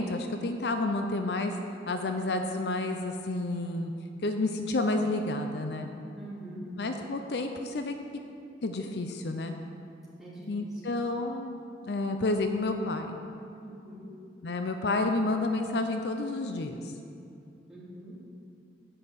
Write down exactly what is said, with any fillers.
Acho que eu tentava manter mais as amizades mais, assim, que eu me sentia mais ligada, né. Mas com o tempo você vê que é difícil, né. É difícil. Então, eh, por exemplo, meu pai, né, meu pai ele me manda mensagem todos os dias. Uhum.